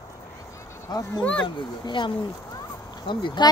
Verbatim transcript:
Half moon done with you. Yeah, moon.